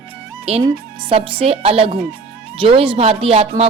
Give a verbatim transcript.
इन सबसे अलग हूँ, जो इस भारतीय आत्मा